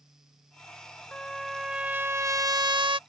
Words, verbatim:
(no speech)